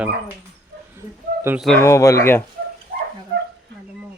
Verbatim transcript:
तुमचा मोबाईल घ्या.